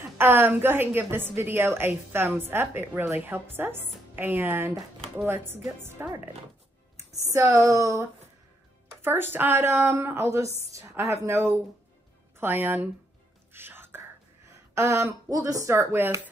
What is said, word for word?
Um, go ahead and give this video a thumbs up. It really helps us. And let's get started. So first item, I'll just, I have no plan. Shocker. Um, we'll just start with